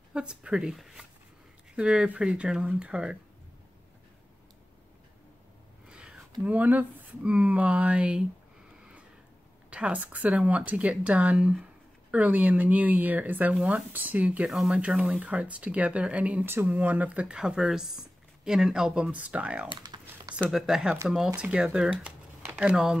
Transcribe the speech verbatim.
That's pretty. It's a very pretty journaling card. One of my tasks that I want to get done early in the new year is I want to get all my journaling cards together and into one of the covers in an album style, so that I have them all together and all